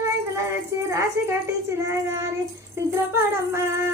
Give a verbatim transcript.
రాసి కట్టించిన గారి నిద్రపడమ్మా